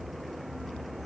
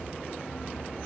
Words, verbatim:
(no speech)